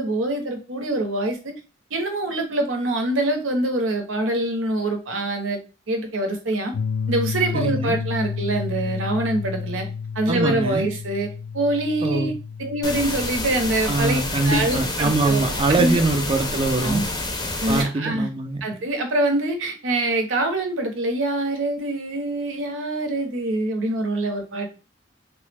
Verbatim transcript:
போதை தரக்கூடிய ஒரு வாய்ஸு என்னமோ உள்ளுக்குள்ள பண்ணும். அந்த அளவுக்கு வந்து ஒரு பாடல்னு ஒரு அ அத கேட்டுருக்கேன் வரிசையா. இந்த "உசிரை போகுது" சரிங்க. பாட்டுலாம் இருக்குல்ல, இந்த ராவணன் படத்துல. அதுல வர ஆமாங்க. வாய்ஸு, "ஒலி ஓ! தேவதைன்னு" சொல்லிட்டு அந்த ஆ பழைய கண்டிப்பா. அழகு படத்துல ஆமாமா. வரும். அந்த அழகுன்னு ஒரு படத்துல வரும். ஆமா. ம். அ பார்த்துட்டேன். ஆமாங்க. அது. அப்புறம் வந்து அ காவலன் படத்துல "யாரது யாரது" அப்படின்னு வரும்ல ஒரு பாட்டு.